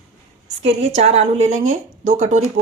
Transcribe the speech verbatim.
इसके लिए चार आलू ले लेंगे, दो कटोरी